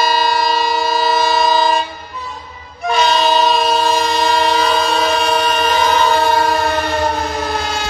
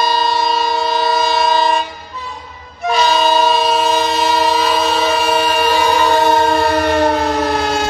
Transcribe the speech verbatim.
(no speech)